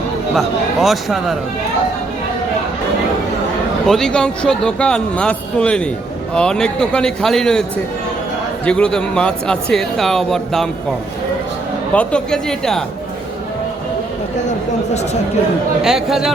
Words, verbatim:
বাহ, অসাধারণ। অধিকাংশ দোকান মাছ তোলেনি, অনেক দোকানই খালি রয়েছে, যেগুলোতে মাছ আছে তা আবার দাম কম। কত কেজি এটা? এক হাজার